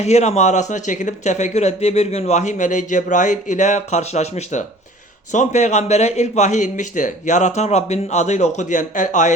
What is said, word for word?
Hira mağarasına çekilip tefekkür ettiği bir gün vahiy meleği Cebrail ile karşılaşmıştı. Son peygambere ilk vahiy inmişti. Yaratan Rabbinin adıyla oku diyen ayet